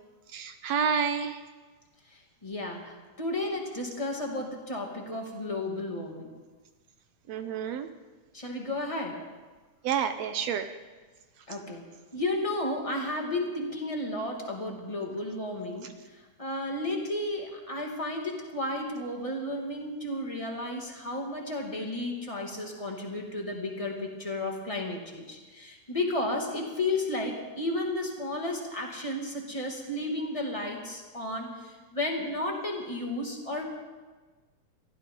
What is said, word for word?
Hi. Yeah, today let's discuss about the topic of global warming. Mm-hmm. Shall we go ahead? Yeah, yeah, sure. Okay. You know, I have been thinking a lot about global warming. Uh, lately, I find it quite overwhelming to realize how much our daily choices contribute to the bigger picture of climate change. Because it feels like even the smallest actions, such as leaving the lights on when not in use or